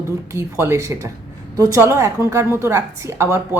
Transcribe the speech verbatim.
দূর কী ফলে সেটা। তো চলো এখনকার মতো রাখছি, আবার পরে